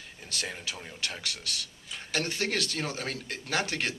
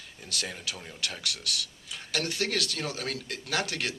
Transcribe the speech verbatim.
in San Antonio, Texas. And the thing is, you know, I mean, not to get